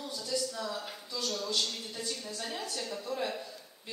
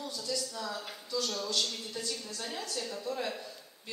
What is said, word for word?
Ну, соответственно, тоже очень медитативное занятие, которое